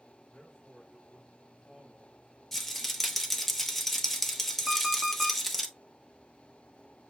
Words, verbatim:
Therefore, it would follow